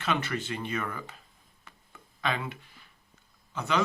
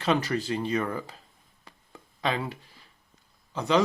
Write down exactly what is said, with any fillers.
countries in Europe, and although